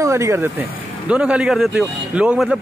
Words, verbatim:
खाली कर देते हैं, दोनों खाली कर देते हो लोग। मतलब